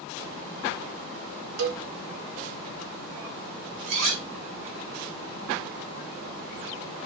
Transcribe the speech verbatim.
(no speech)